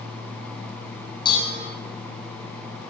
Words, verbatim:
(no speech)